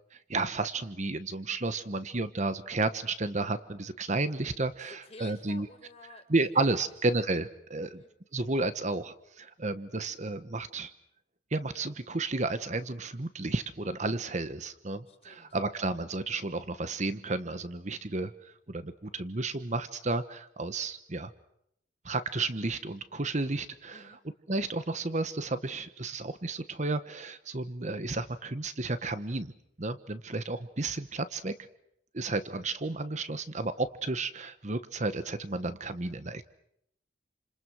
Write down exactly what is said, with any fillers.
Ja, fast schon wie in so 'nem Schloss, wo man hier und da so Kerzenständer hat, ne, diese kleinen Lichter, Für äh, Kirche die oder ne, alles generell? generell, äh, sowohl als auch. Ähm, das, äh, macht ja, macht's irgendwie kuscheliger als ein so 'n Flutlicht, wo dann alles hell ist, ne? Stimmt, Aber ja. klar, man sollte schon auch noch was sehen können. Also 'ne wichtige oder 'ne gute Mischung macht's da aus, ja, praktischem Licht und Kuschellicht Mhm. und vielleicht auch noch so was, das habe ich das ist auch nicht so teuer, so 'n, äh, ich sage mal, künstlicher Kamin, ne? Nimmt vielleicht auch 'n bisschen Platz weg, ist halt an Strom angeschlossen, aber optisch wirkt's halt, als hätte man da 'n Kamin in der Ecke.